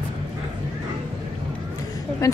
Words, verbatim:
Men